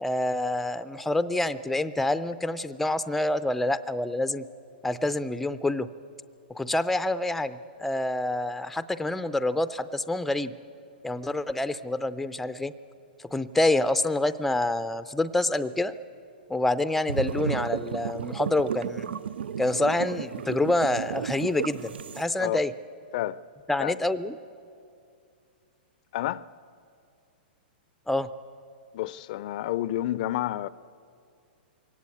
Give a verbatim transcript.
آآ المحاضرات دي يعني بتبقى إمتى؟ هل ممكن أمشي في الجامعة أصلًا من أي وقت والّا لأ، والّا لازم ألتزم باليوم كلّه؟ ما كنتش عارف أي حاجة في أي حاجة، آآ حتى كمان المدرجات حتى اسمهم غريب، يعني مدرج أ، مدرج ب، مش عارف إيه، فكنت تايه أصلًا لغاية ما فضلت أسأل وكده، وبعدين يعني دلّوني على المحاضرة وكان كان الصراحة يعني تجربة غريبة جدًا، كنت حاسس إن أنا آه، تايه. فعلًا، أنت عانيت فعلًا. أول يوم؟ أنا؟ آه. بُص، أنا أول يوم جامعة